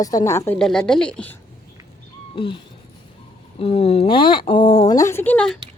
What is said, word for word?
Basta na ako'y daladali. Mm. Mm, na, oh, na, sige na.